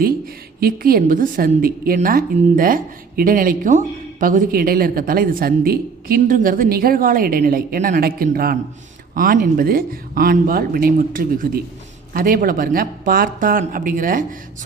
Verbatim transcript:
இக்கு என்பது சந்தி. ஏன்னா இந்த இடைநிலைக்கும் பகுதிக்கு இடையில் இருக்கிறதால இது சந்தி. கின்றுங்கிறது நிகழ்கால இடைநிலை, ஏன்னா நடக்கின்றான். ஆண் என்பது ஆண்பால் வினைமுற்று விகுதி. அதே போல் பாருங்கள், பார்த்தான் அப்படிங்கிற